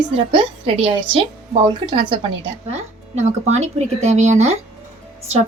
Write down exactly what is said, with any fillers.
Syrup ready ஆயிடுச்சு. பவுலுக்கு transfer பண்ணிட்டேன். இப்போ நமக்கு பானிபூரிக்கு தேவையான ஸ்டஃபிங்